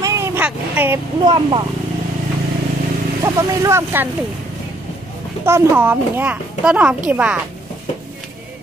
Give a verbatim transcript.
ไม่มีผักเอฟร่วมบอกเขาก็ไม่ร่วมกันสิต้นหอมอย่างเงี้ยต้นหอมกี่บาท